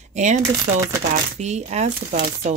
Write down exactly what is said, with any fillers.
And the soles of our feet as above, so